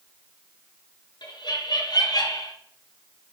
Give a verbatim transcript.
(no speech)